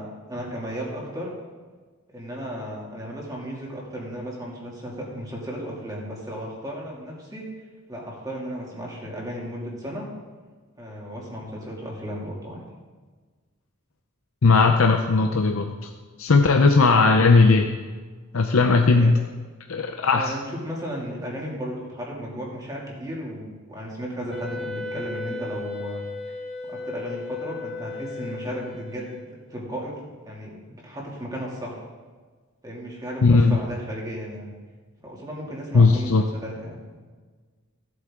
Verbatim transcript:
انا كميال اكتر ان انا انا انا بسمع ميوزك اكتر من ان انا بسمع مسلسلات مسلسلات وافلام. بس لو اختار انا بنفسي، لا اختار ان انا ما اسمعش اغاني لمدة سنة، أه واسمع مسلسلات وافلام برضه عادي. معاك انا في النقطة دي برضه. بس انت هتسمع اغاني ليه؟ افلام اكيد يعني آه، يعني احسن. بشوف مثلا ان الاغاني برضه بتحرك مج- جواك مشاعر كتير، و... وانا سمعت كذا حد كان بيتكلم ان انت لو وقفت الاغاني لفترة فانت هتحس ان مشاعرك بتتجدد تلقائي، وبت... يعني بتحط في مكانها الصح. فاهم؟ مش في حاجة بتأثر امم عليها خارجيا يعني. فقصادها ممكن نسمع أفلام بالظبط. ومسلسلات يعني.